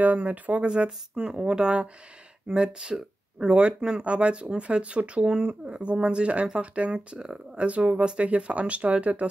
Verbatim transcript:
mit Vorgesetzten oder mit Leuten im Arbeitsumfeld zu tun, wo man sich einfach denkt, also was der hier veranstaltet, das